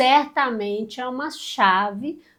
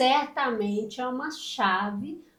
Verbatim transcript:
certamente é uma chave